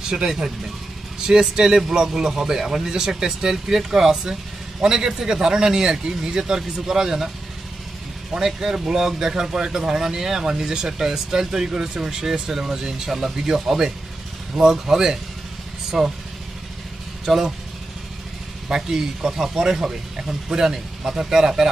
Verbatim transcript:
সেটাই থাকবে, সে স্টাইলে ব্লগগুলো হবে। আমার নিজস্ব একটা স্টাইল ক্রিয়েট করা আছে, অনেকের থেকে ধারণা নিয়ে আর কি, নিজে তো আর কিছু করা যায় না, অনেকের ব্লগ দেখার পর একটা ধারণা নিয়ে আমার নিজস্ব একটা স্টাইল তৈরি করেছে এবং সেই স্টাইল অনুযায়ী ইনশাআল্লাহ ভিডিও হবে, ব্লগ হবে। সো চলো বাকি কথা পরে হবে, এখন পুরা নেই, মাথা প্যারা প্যারা।